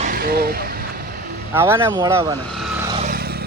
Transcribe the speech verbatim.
તો આવવાના મોડા આવવાના.